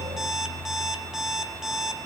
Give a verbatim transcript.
(no speech)